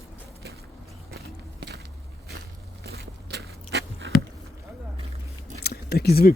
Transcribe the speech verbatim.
Taki zwykły.